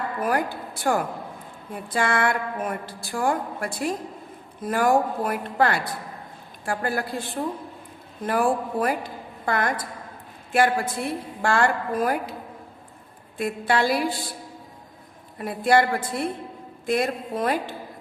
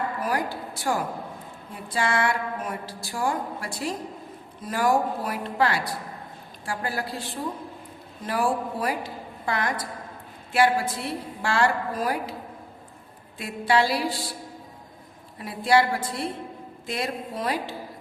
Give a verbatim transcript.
point છ, ચાર point છ, પછી નવ પોઈન્ટ પાંચ, તો આપણે લખીશું નવ પોઈન્ટ પાંચ, ત્યાર પછી બાર પોઈન્ટ તેતાલીસ અને ત્યાર પછી તેર પોઈન્ટ